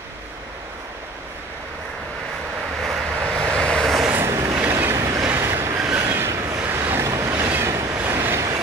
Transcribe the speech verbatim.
(no speech)